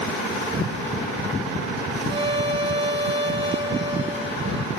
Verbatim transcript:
(no speech)